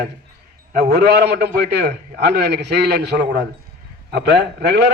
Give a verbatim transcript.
ஒரு வாரம் மட்டும் போயிட்டு ஆண்டவர் எனக்கு செய்யலைன்னு சொல்லக்கூடாது. அப்போ ரெகுலராக